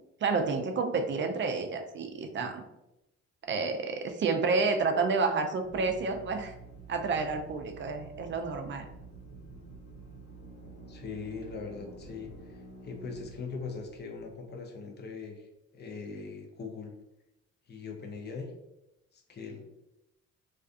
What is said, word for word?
Claro, tienen que competir entre ellas y están, eh, siempre tratan de bajar sus precios para atraer al público, es, es lo normal. Sí, la verdad, sí. Y pues es que lo que pasa es que una comparación entre eh, Google y OpenAI es que